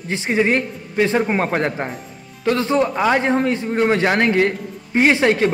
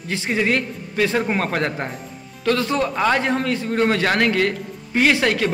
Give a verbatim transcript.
जिसके जरिए प्रेशर को मापा जाता है। तो दोस्तों आज हम इस वीडियो में जानेंगे पी एस आई के